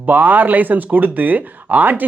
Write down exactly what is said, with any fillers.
பார் licence கொடுத்து ஆட்சி